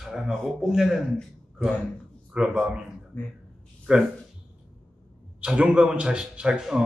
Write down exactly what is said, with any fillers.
자랑하고 뽐내는 그런 그런 마음입니다. 네. 그러니까 자존감은 자시, 자, 어,